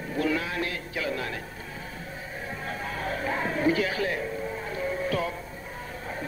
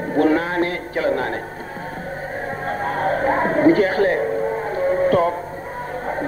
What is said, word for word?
bu naanee ca la naane bu jeexlee toog